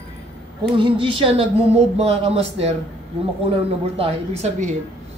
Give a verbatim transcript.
Kung hindi siya nagmo-move mga kamaster, yung makulay na voltahe, ibig sabihin,